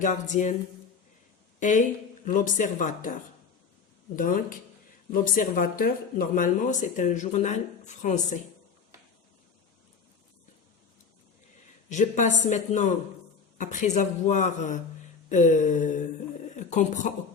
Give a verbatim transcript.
gardienne et l'Observateur. Donc, l'Observateur, normalement, c'est un journal français. Je passe maintenant, après avoir euh, compris